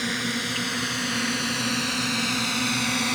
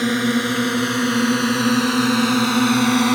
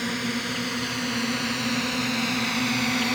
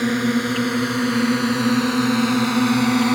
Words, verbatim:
(no speech)